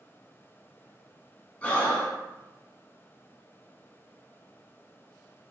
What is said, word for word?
(no speech)